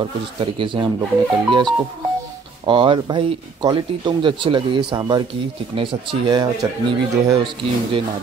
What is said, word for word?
और कुछ इस तरीके से हम लोग ने कर लिया इसको। और भाई क्वालिटी तो मुझे अच्छी लगी है सांभर की, थिकनेस अच्छी है और चटनी भी जो है उसकी मुझे ना